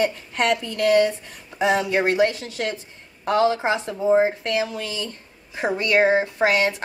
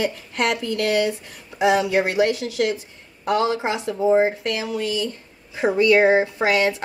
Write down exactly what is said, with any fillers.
happiness, um, your relationships, all across the board, family, career, friends.